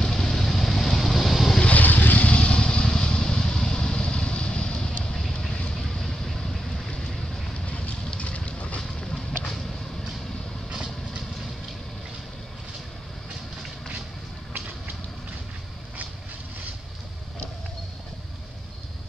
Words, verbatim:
(no speech)